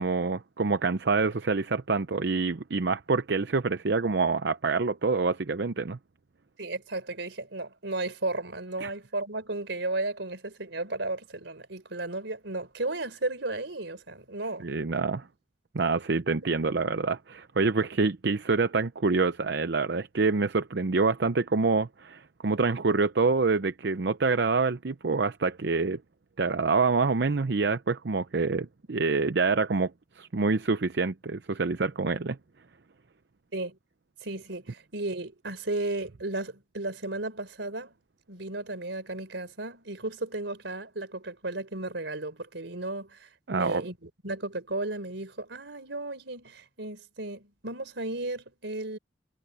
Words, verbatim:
como, como cansada de socializar tanto y, y más porque él se ofrecía como a pagarlo todo, básicamente, ¿no? Sí, exacto. Yo dije, no, no hay forma, no hay forma con que yo vaya con ese señor para Barcelona. Y con la novia, no, ¿qué voy a hacer yo ahí? O sea, no. Y nada, nada, sí, te entiendo, la verdad. Oye, pues qué, qué historia tan curiosa, eh. La verdad es que me sorprendió bastante cómo, cómo transcurrió todo desde que no te agradaba el tipo hasta que te agradaba más o menos y ya después como que eh, ya era como muy suficiente socializar con él, eh. Sí, sí, sí. Y hace la, la semana pasada vino también acá a mi casa y justo tengo acá la Coca-Cola que me regaló porque vino, Ah, me o- invitó una Coca-Cola, me dijo, ay, oye, este, vamos a ir